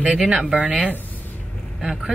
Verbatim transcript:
They did not burn it. Uh,